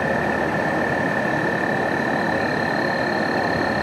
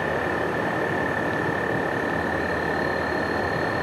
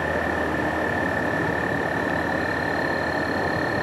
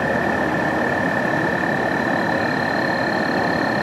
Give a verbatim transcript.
(no speech)